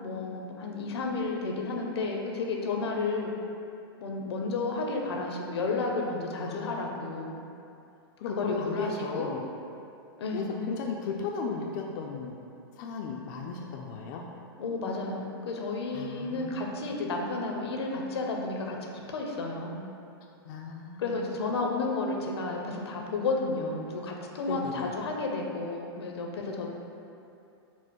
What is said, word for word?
뭐 한 이삼 일 되긴 하는데 되게 전화를 먼 먼저 하길 바라시고 연락을 먼저 자주 하라고 그걸 요구를 하시고. 그래서 예. 굉장히 불편함을 느꼈던 상황이 많으셨던 거예요? 어 맞아요. 그 저희는 아. 같이 이제 남편하고 일을 같이 하다 보니까 같이 붙어 있어요. 아. 그래서 이제 전화 오는 거를 제가 옆에서 다 보거든요. 그리고 같이 통화도 네네. 자주 하게 되고 그래서 옆에서 저